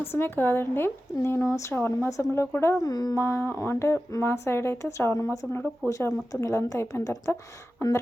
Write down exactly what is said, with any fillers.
మాసమే కాదండి, నేను శ్రావణ మాసంలో కూడా మా అంటే మా సైడ్ అయితే శ్రావణ మాసంలో పూజ మొత్తం నెలంతా అయిపోయిన తర్వాత అందరు